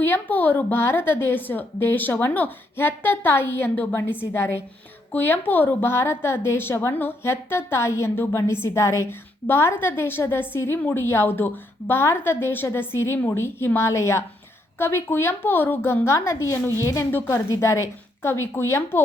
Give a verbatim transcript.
ಕುವೆಂಪು ಅವರು ಭಾರತ ದೇಶ ದೇಶವನ್ನು ಹೆತ್ತ ತಾಯಿ ಎಂದು ಬಣ್ಣಿಸಿದ್ದಾರೆ. ಕುವೆಂಪು ಅವರು ಭಾರತ ದೇಶವನ್ನು ಹೆತ್ತ ತಾಯಿ ಎಂದು ಬಣ್ಣಿಸಿದ್ದಾರೆ. ಭಾರತ ದೇಶದ ಸಿರಿಮುಡಿ ಯಾವುದು? ಭಾರತ ದೇಶದ ಸಿರಿಮುಡಿ ಹಿಮಾಲಯ. ಕವಿ ಕುವೆಂಪು ಅವರು ಗಂಗಾ ನದಿಯನ್ನು ಏನೆಂದು ಕರೆದಿದ್ದಾರೆ? ಕವಿ ಕುವೆಂಪು